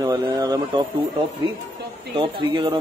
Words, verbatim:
वाले हैं। अगर मैं top to top three top three की अगर